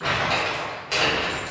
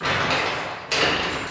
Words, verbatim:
(no speech)